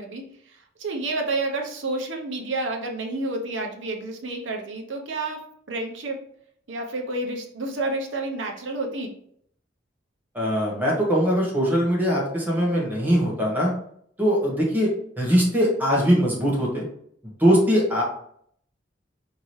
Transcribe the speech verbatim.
कभी। अच्छा ये बताइए अगर सोशल मीडिया अगर नहीं होती आज भी एग्ज़िस्ट नहीं करती तो क्या फ्रेंडशिप या फिर कोई रिश दूसरा रिश्ता भी नेचुरल होती? अ, मैं तो कहूँगा अगर सोशल मीडिया आज के समय में नहीं होता ना, तो देखिए रिश्ते आज भी मज़बूत होते, दोस्ती आ